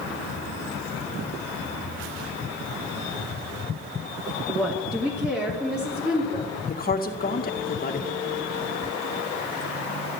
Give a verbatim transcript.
What do we care for Missus Winthrop? The cards have gone to everybody.